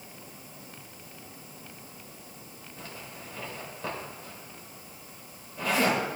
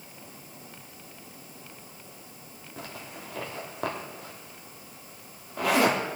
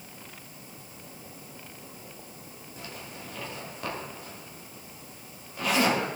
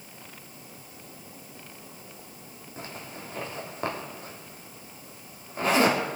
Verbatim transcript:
(no speech)